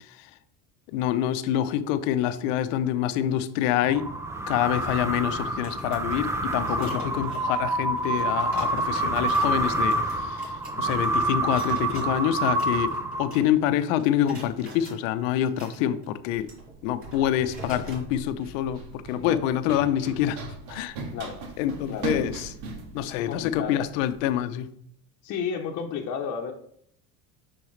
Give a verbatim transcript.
No, no es lógico que en las ciudades donde más industria hay cada vez haya menos opciones para vivir, y tampoco es lógico empujar a gente, a, a profesionales jóvenes de, no sé, veinticinco a treinta y cinco años a que o tienen pareja o tienen que compartir piso. O sea, no hay otra opción, porque no puedes pagarte un piso tú solo, porque no puedes, porque no te lo dan ni siquiera. Claro. Entonces, no sé, no sé qué opinas tú del tema, sí. Sí, es muy complicado, a ver.